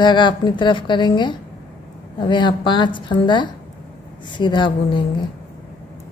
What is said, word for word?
धागा अपनी तरफ करेंगे। अब यहाँ पांच फंदा सीधा बुनेंगे।